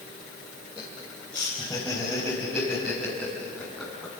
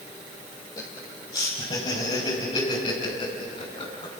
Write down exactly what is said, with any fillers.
(no speech)